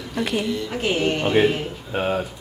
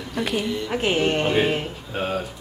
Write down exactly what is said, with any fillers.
Okay. Okay. Okay. Uh,